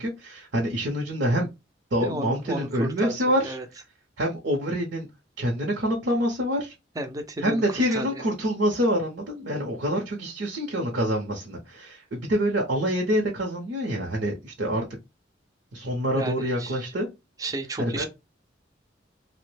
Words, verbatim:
Çünkü hani işin ucunda hem Ve Dal- onu, Mountain'in onu ölmesi kurtaracak. var, Evet. hem Oberyn'in kendini kanıtlaması var, Hem de hem Tyrion'u de Tyrion'un kurtarıyor. kurtulması var, anladın mı? Yani o kadar çok istiyorsun ki onu kazanmasını. Bir de böyle alay ede ede kazanıyor ya, hani işte artık sonlara doğru Yani yaklaştı. şey çok Hani iş ben